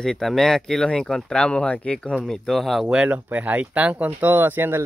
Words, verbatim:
Si también aquí los encontramos aquí con mis dos abuelos, pues ahí están con todo haciéndole